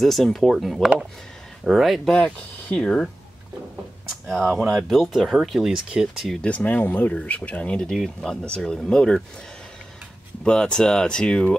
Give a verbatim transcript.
this important? Well, right back here, uh, when I built the Hercules kit to dismantle motors, which I need to do, not necessarily the motor, but uh, to